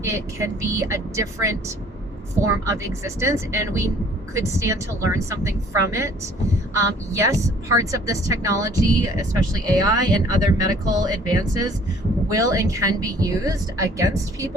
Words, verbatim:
it can be a different form of existence, and we could stand to learn something from it. Um, yes, parts of this technology, especially A I and other medical advances, will and can be used against people.